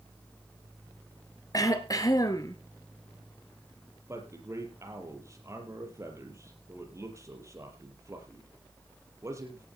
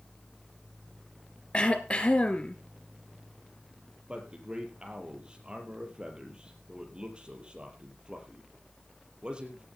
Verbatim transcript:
But the great owl's armor of feathers, though it looked so soft and fluffy, was in